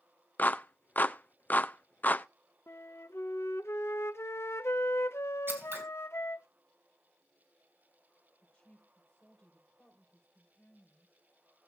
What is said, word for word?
The chief consulted a part with his companion.